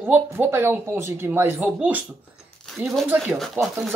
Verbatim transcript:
Vou, vou pegar um pãozinho aqui mais robusto e vamos aqui, ó, cortamos